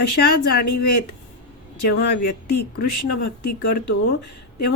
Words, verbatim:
अशा जाणीवेत जेव्हा व्यक्ती कृष्ण भक्ती करतो तेव्हा